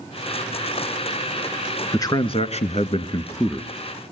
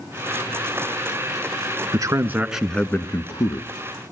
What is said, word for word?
The transaction had been concluded.